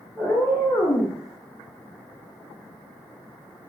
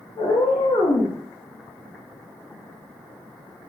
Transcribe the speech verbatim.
(no speech)